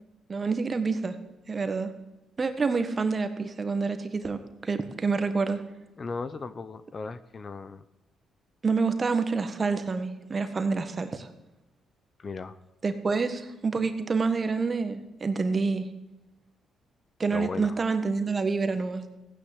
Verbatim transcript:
No, ni siquiera pizza, es verdad. No era muy fan de la pizza cuando era chiquito, que, que me recuerdo. No, eso tampoco. La verdad es que no. No me gustaba mucho la salsa a mí, no era fan de la salsa. Mira, Después, un poquito más de grande, entendí que no, lo le- no bueno. estaba entendiendo la vibra nomás.